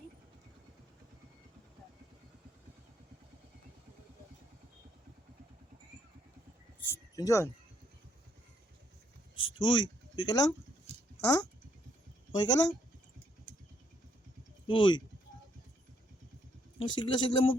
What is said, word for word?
Diyan dyan. Uy, okay ka lang? Ha? Okay ka lang? Uy. Ang sigla-sigla mo.